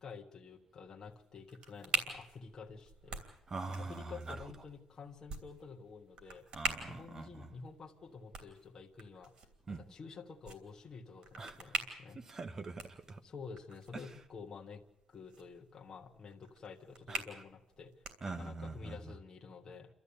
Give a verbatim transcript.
会というかがなくていけてないのがアフリカでして、アフリカって本当に感染病とかが多いので、日本人、日本パスポート持ってる人が行くには、なんか注射とかをご種類とか打たなきゃいけないんですね。なるほどなるほど。そうですね。それ結構まあネックというかまあ面倒くさいというかちょっと時間もなくて、なかなか踏み出せずにいるので。